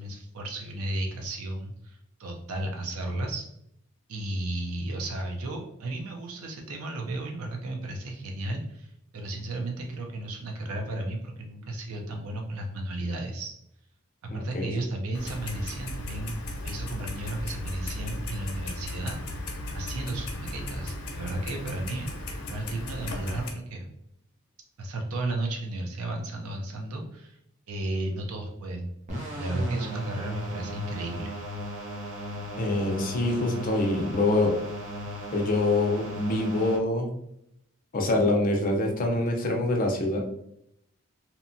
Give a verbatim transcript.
esfuerzo y una dedicación total a hacerlas. Y, o sea, yo, a mí me gusta ese tema, lo veo y la verdad que me parece genial, pero sinceramente creo que no es una carrera para mí porque nunca he sido tan bueno con las manualidades. Aparte Ok, que ellos sí. también se amanecían, también he visto compañeros que se amanecían en la universidad haciendo sus maquetas. La verdad que para mí no es digno de valorar porque pasar toda la noche en la universidad avanzando, avanzando, eh, no todos pueden. La verdad que es una carrera, me parece increíble. Eh, sí, justo, y luego, pues yo vivo, o sea, la universidad está en un extremo de la ciudad